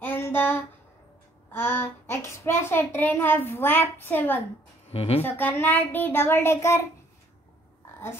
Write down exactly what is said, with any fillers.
and the uh, express train have W A P seven. Mm-hmm. So Karnataka double decker uh,